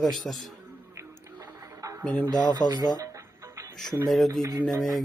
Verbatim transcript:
Arkadaşlar benim daha fazla şu melodiyi dinlemeye